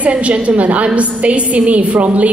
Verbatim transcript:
Ladies and gentlemen, I'm Stacy Lee from